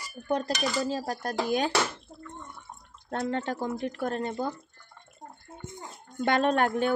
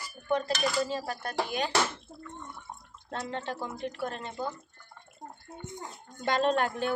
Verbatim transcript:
উপর থেকে ধনিয়া পাতা দিয়ে রান্নাটা কমপ্লিট করে নেব। ভালো লাগলে